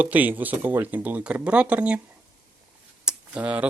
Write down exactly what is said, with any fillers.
Ти високовольтні були карбюраторні.